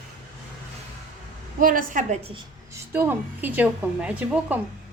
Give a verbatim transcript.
فوالا صحباتي، شفتوهم كي جاوكم عجبوكم؟